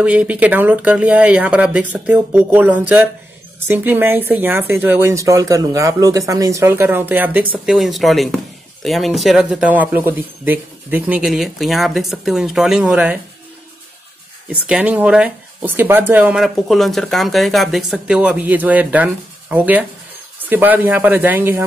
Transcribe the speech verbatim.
ये APK download कर लिया है। यहाँ पर आप देख सकते हो पोको लॉन्चर। सिंपली मैं इसे यहाँ से जो है वो इंस्टॉल कर लूंगा। आप लोगों के सामने इंस्टॉल कर रहा हूँ, तो आप देख सकते हो इंस्टॉलिंग। तो यहाँ मैं नीचे रख देता हूँ आप लोग को देख, देख देखने के लिए। तो यहाँ आप देख सकते हो इंस्टॉलिंग हो रहा है, स्कैनिंग हो रहा है। उसके बाद जो है हमारा पोको लॉन्चर काम करेगा। आप देख सकते हो अभी ये जो है डन हो गया। उसके बाद यहाँ पर जाएंगे हम